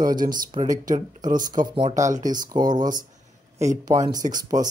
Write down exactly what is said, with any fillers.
Surgeons' predicted risk of mortality score was eight point six percent.